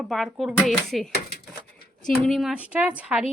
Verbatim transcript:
বার করবো এসে চিংড়ি মাছটা ছাড়িয়ে